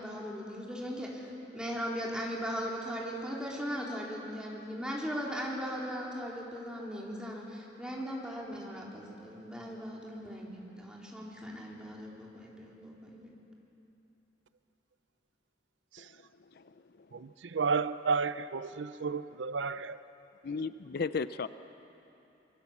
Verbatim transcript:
بهادر رو دیروز بشن که مهران بیاد امیر بهادر رو تارگت کنه داشت منو تارگت می‌کردید دیگه. من چرا باید به امیر بهادر الان تارگت بزنم؟ نمیزنم. رأی میدم فقط مهران عباسی بره بیرون. به امیر بهادر هم رأی نمیدم. حالا شما میخواین امیر بهادر رو بکنید بیرون بکنید بیرون. چی باید برای که پرسش تو رو خدا برگرد؟ بده چا